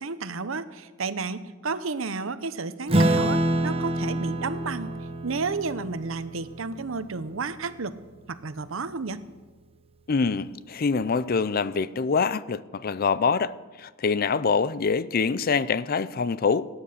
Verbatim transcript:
Sáng tạo á, vậy bạn có khi nào á, cái sự sáng tạo á, nó có thể bị đóng băng nếu như mà mình làm việc trong cái môi trường quá áp lực hoặc là gò bó không vậy? Ừm, khi mà môi trường làm việc nó quá áp lực hoặc là gò bó đó thì não bộ á, dễ chuyển sang trạng thái phòng thủ